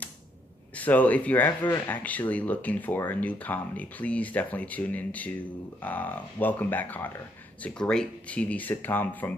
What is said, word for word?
So if you're ever actually looking for a new comedy, please definitely tune into uh, Welcome Back, Kotter. It's a great T V sitcom from